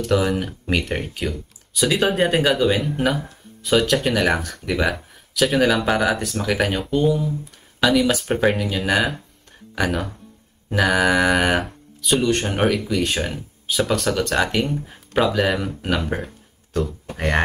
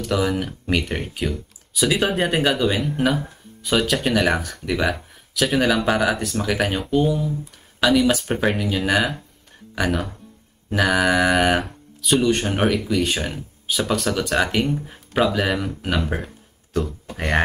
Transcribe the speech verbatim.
newton meter cube. So dito natin gagawin, no? So check nyo na lang, di ba? Check nyo na lang para at least makita nyo kung ano yung mas prefer ninyo na ano na solution or equation sa pagsagot sa ating problem number two. Ayan.